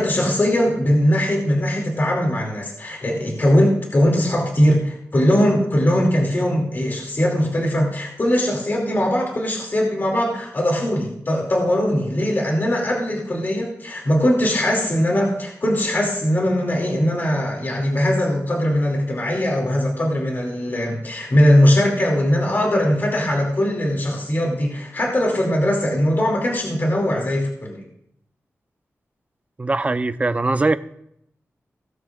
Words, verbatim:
شخصيا من ناحيه من ناحيه التعامل مع الناس، كونت كونت اصحاب كتير، كلهم كلهم كان فيهم شخصيات مختلفه، كل الشخصيات دي مع بعض كل الشخصيات دي مع بعض اضافوا لي طوروني. ليه؟ لان انا قبل الكليه ما كنتش حاسس ان انا كنتش حاسس ان انا ان انا ايه ان انا يعني بهذا القدر من الاجتماعيه او بهذا القدر من من المشاركه، وان انا اقدر انفتح على كل الشخصيات دي. حتى لو في المدرسه الموضوع ما كانش متنوع زي في الكليه. ده حقيقي فعلا، انا زيك